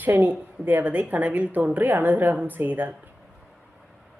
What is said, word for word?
சனி தேவதை கனவில் தோன்றி அனுகிரகம் செய்தாள்.